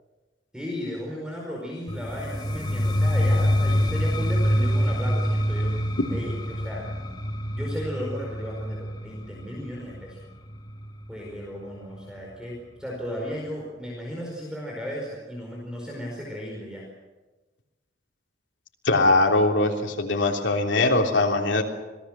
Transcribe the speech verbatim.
Sí, y dejó muy buena propina y la vaina, ¿sí me entiendes? O sea, ya, o sea, yo sería muy desprendido con la plata, siento yo. Ey, o sea, yo sé que lo loco repetido bastante, pero veinte mil millones de pesos. Pues qué loco, ¿no? O sea, es que, o sea, todavía yo me imagino esa cifra en la cabeza y no, me- no se me hace creíble ya. Claro, bro, es que eso es demasiado dinero, o sea, imagínate.